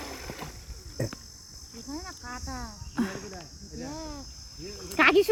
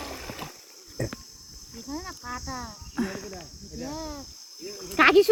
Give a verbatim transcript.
কাকি